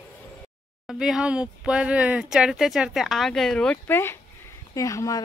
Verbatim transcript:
अभी हम ऊपर चढ़ते चढ़ते आ गए रोड पे। ये हमारा